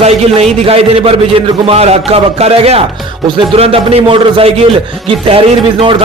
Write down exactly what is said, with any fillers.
Cycle नहीं दिखाई देने पर विजेंद्र कुमार हक्का बक्का रह गया। उसने तुरंत अपनी मोटरसाइकिल की तहरीर बिजनौर